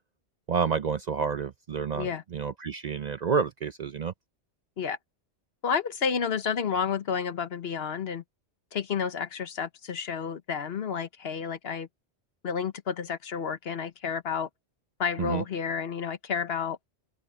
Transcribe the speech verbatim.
why am I going so hard if they're not, Yeah. you know, appreciating it or whatever the case is, you know? Yeah. Well, I would say, you know, there's nothing wrong with going above and beyond and taking those extra steps to show them, like, hey, like, I'm willing to put this extra work in. I care about my role Mhm. here, and, you know, I care about